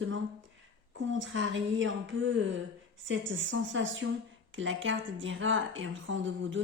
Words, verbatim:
justement contrarier un peu euh, cette sensation que la carte dira est en train de vous donner.